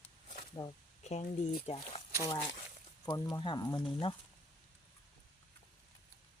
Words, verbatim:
ดอกแข็งดีจ้ะเพราะว่าฝนมอห่ำมือนี้เนาะ